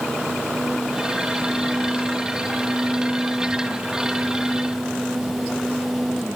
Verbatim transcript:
(no speech)